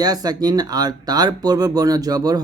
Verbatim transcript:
ইয়া সাকিন আর তার পূর্বে বর্ণ জবর